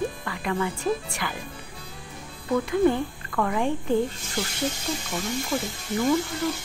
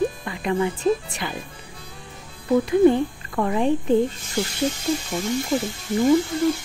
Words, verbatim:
বাটা মাছের ঝাল। প্রথমে কড়াইতে সর্ষের তেল গরম করে নুন হলুদ